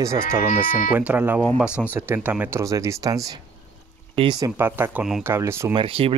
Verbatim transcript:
Hasta donde se encuentra la bomba son setenta metros de distancia y se empata con un cable sumergible.